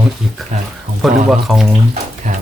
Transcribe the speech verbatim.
อีกครับพอดูว่าของครับ